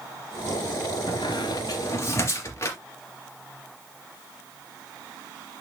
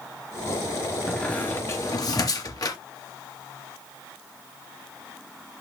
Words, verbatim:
(no speech)